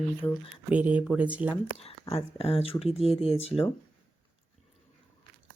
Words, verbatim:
তো বেরিয়ে পড়েছিলাম। আজ ছুটি দিয়ে দিয়েছিল।